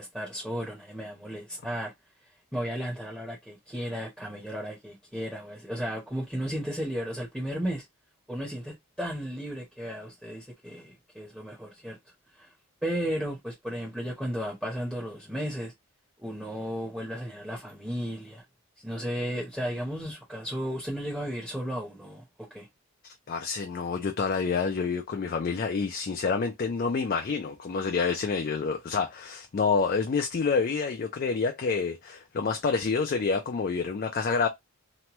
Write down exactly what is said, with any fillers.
estar solo, nadie me va a molestar, me voy a levantar a la hora que quiera, camello a la hora que quiera, o sea, como que uno siente ese libre, o sea, el primer mes uno se siente tan libre que vea, usted dice que, que es lo mejor, ¿cierto? Pero, pues, por ejemplo, ya cuando van pasando los meses, uno vuelve a extrañar a la familia, no sé, o sea, digamos, en su caso, ¿usted no llega a vivir solo aún, o, o qué? Parce, no, yo toda la vida yo vivo con mi familia y sinceramente no me imagino cómo sería vivir sin ellos. O sea, no, es mi estilo de vida y yo creería que lo más parecido sería como vivir en una casa grande.